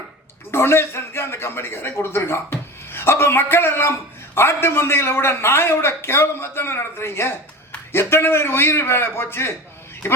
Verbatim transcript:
டொனேஷனுக்கு அந்த கம்பெனிக்காரன் கொடுத்துருக்கான். அப்போ மக்கள் எல்லாம் ஆட்டு மந்தைகளை விட நாயை விட கேவலமாக தானே நடத்துறீங்க. எத்தனை பேர் உயிர் வேலை போச்சு.